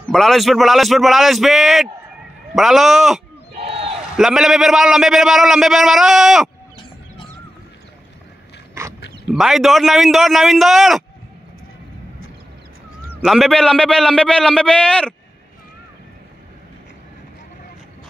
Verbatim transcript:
बढ़ा लो स्पीड, बढ़ा लो स्पीड, बढ़ा लो स्पीड, बढ़ा लो। लंबे लंबे पैर मारो, लंबे पैर मारो, लंबे पैर मारो भाई। दौड़ नवीन, दौड़ नवीन, दौड़। लंबे पैर, लंबे पैर, लंबे पैर, लंबे पैर।